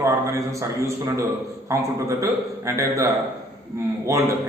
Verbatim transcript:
organisms are useful and harmful to the entire the world.